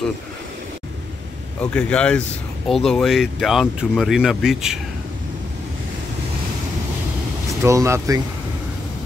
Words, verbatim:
Okay guys, all the way down to Marina Beach. Still nothing.